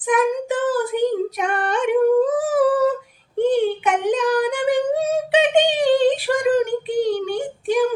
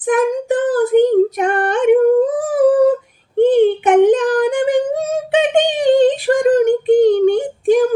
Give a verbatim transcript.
సంతోషించారు. ఈ కళ్యాణ వెంకటేశ్వరునికి నిత్యం